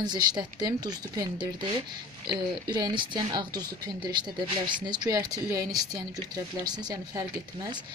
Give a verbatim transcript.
işlətdim, duzlu pendirdir. Ürəyini istəyən ağ duzlu pendir işlədə bilərsiniz. Göyərti ürəyini istəyəni götürə bilərsiniz, yəni fərq etməz.